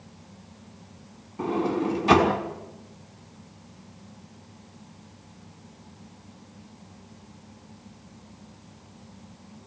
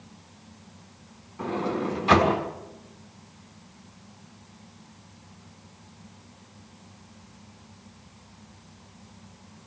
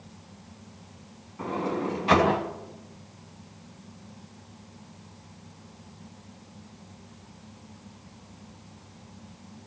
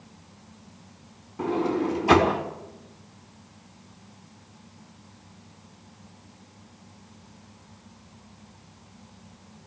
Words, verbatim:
(no speech)